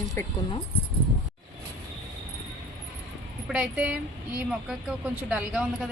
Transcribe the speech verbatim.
పెట్టుకుందాం. ఇప్పుడైతే ఈ మొక్కకు కొంచెం డల్గా ఉంది కదా,